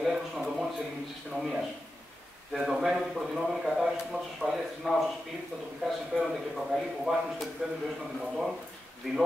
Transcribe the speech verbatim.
ελέγχου των δομών της ελληνικής αστυνομίας. Δεδομένου ότι η προτινόμενη κατάρριξη του τμήματος ασφαλείας της ΝΑΟΣ πλήττει τα τοπικά συμφέροντα και προκαλεί υποβάθμιση του επίπεδου ζωής των δημοτών,